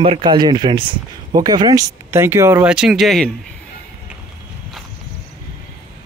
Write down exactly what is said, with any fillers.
Number call చేయండి friends. Okay friends, thank you for watching. జై హింద్.